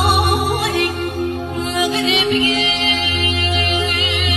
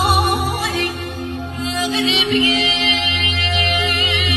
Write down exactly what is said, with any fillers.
(no speech)